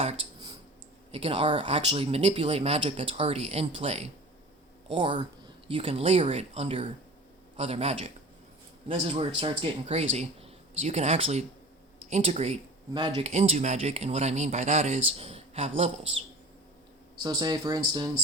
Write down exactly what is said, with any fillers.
fact, it can actually manipulate magic that's already in play, or you can layer it under other magic. And this is where it starts getting crazy, because you can actually integrate magic into magic, and what I mean by that is have levels. So say, for instance,